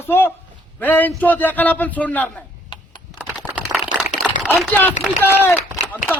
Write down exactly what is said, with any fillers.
असो बेंचोत एकाला पण सोडणार नाही. आमची अस्मिता आहे, आमचा